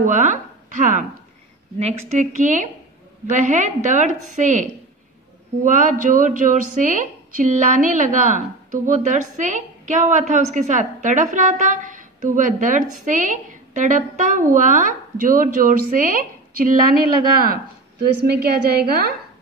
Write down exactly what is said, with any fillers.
हुआ था। नेक्स्ट देखिए, वह दर्द से हुआ जोर जोर से चिल्लाने लगा। तो वो दर्द से क्या हुआ था, उसके साथ तड़प रहा था, तो वह दर्द से तड़पता हुआ जोर जोर से चिल्लाने लगा। तो इसमें क्या आ जाएगा,